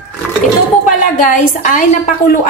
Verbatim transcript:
Ito po pala guys ay napakuluan